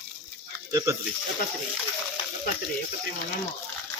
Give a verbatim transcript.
એકત્રીસ એકત્રીસ એકત્રીસ એકત્રીસમાં નંબર